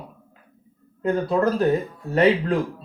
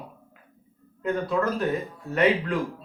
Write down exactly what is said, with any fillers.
இதை தொடர்ந்து light blue